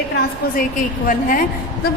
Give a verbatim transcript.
transpose A के equal है, तो